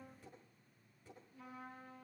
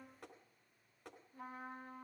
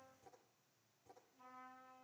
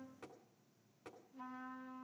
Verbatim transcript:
(no speech)